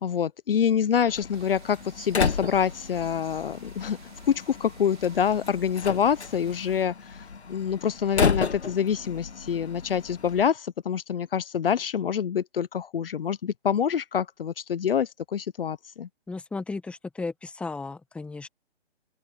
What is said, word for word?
Вот. И не знаю, честно говоря, как вот себя собрать, а, в кучку в какую-то, да, организоваться и уже, ну, просто, наверное, от этой зависимости начать избавляться, потому что, мне кажется, дальше может быть только хуже. Может быть, поможешь как-то, вот что делать в такой ситуации? Ну, смотри, то, что ты описала, конечно.